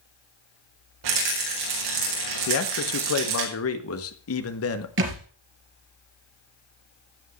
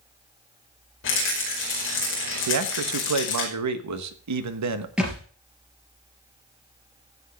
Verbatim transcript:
The actress who played Marguerite was even then